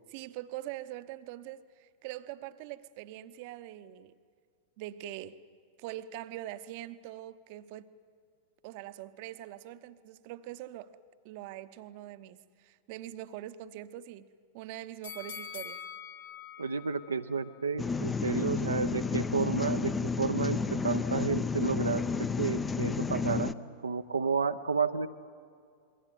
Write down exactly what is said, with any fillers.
Sí, fue cosa de suerte, entonces creo que aparte la experiencia de, de que fue el cambio de asiento, que fue, o sea, la sorpresa, la suerte, entonces creo que eso lo, lo ha hecho uno de mis, de mis mejores conciertos y una de mis mejores historias. Oye, pero qué suerte, eso, o sea, de qué forma, de qué forma, en qué campaña se lograron que, que pasara, cómo, cómo, ha- cómo hacen eso.